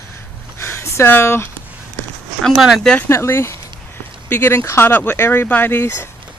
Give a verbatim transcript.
So I'm gonna definitely be getting caught up with everybody's